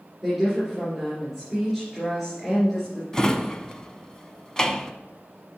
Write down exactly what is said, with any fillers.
They differed from them in speech, dress, and disposition.